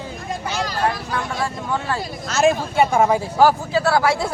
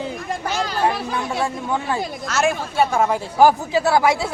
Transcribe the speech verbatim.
number মোর নাই আরে ফুটকে তারা বাইতে সব ফুটকে তারা বাইতে